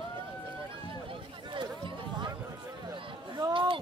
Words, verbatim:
No!